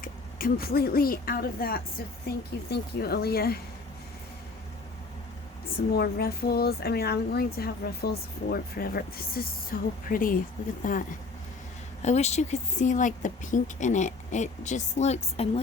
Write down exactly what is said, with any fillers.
completely out of that. So thank you, thank you, Aaliyah. Some more ruffles. I mean, I'm going to have ruffles for forever. This is so pretty. Look at that. I wish you could see like the pink in it. It just looks, I'm looking